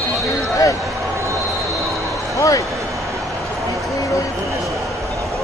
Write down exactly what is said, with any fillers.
Hey. All right. Be clean on your finishes.